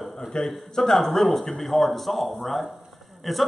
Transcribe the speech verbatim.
Okay? Sometimes riddles can be hard to solve, right? And some